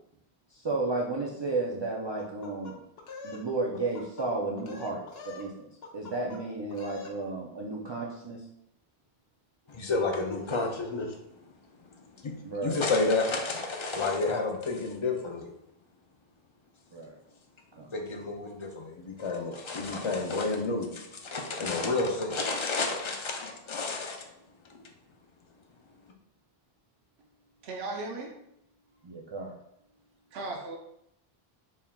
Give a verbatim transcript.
So, like, when it says that, like, um, the Lord gave Saul a new heart, for instance, is that meaning, like, um, a new consciousness? You said, like, a new consciousness? You, right. you can say that. Like, they had him thinking differently. Right. Thinking moving differently. He became, he became brand new in a real sense. Can y'all hear me? Yeah, God. Console.